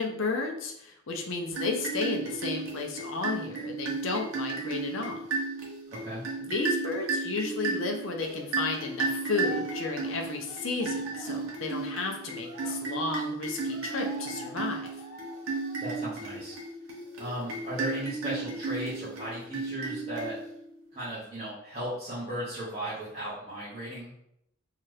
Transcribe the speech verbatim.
birds, which means they stay in the same place all year. They don't migrate at all. Okay. These birds usually live where they can find enough food during every season, so they don't have to make this long, risky trip to survive. That sounds nice. Um, are there any special traits or body features that kind of, you know, help some birds survive without migrating?